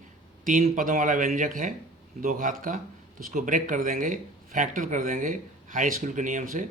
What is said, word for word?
तीन पदों वाला व्यंजक है दो घात का, तो उसको ब्रेक कर देंगे, फैक्टर कर देंगे हाई स्कूल के नियम से।